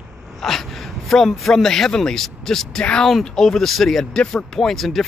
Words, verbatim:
uh, from, from the heavenlies, just down over the city at different points and different